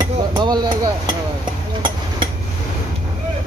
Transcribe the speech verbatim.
Bawal agak.